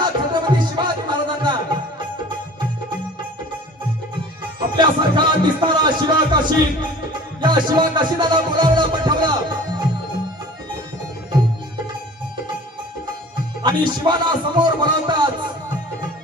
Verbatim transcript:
छत्रपती शिवाजी महाराजांना आपल्यासारखा दिसणारा शिवाकाशी, या शिवाकाशी दादा बोलावला पठवला आणि शिवाला समोर बोलावताच